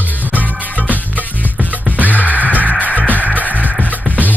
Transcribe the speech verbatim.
(no speech)